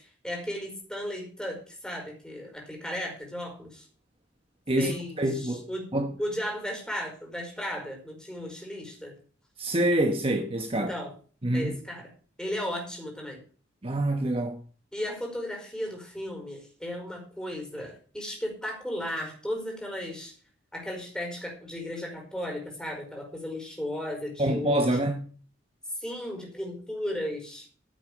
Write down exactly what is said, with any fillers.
É aquele Stanley Tuck, sabe? Que, aquele careca de óculos. Esse aí, Fez o, o- o Diabo Veste Prada, Veste Prada, não tinha um estilista? sei, sei, esse cara. Então, é esse Uhum. cara. Ele é ótimo também. Ah, que legal. E a fotografia do filme é uma coisa espetacular. Todas aquelas, aquela estética de igreja católica, sabe? Aquela coisa luxuosa de Pomposa, ouros, né? sim, de pinturas.